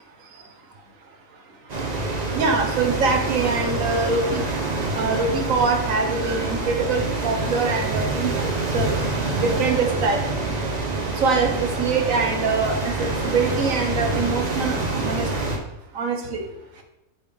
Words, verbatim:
Yeah, so exactly, and uh, roti, uh, roti pot has been incredibly popular and uh, in the different style. So I appreciate and uh, accessibility and uh, emotional honest, honestly.